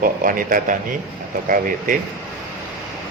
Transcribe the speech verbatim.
Kelompok Wanita Tani atau K W T